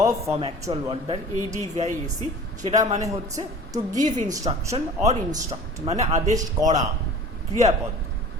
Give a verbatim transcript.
verb form actual word that advic সেটা মানে হচ্ছে to give instruction or instruct মানে আদেশ করা ক্রিয়াপদ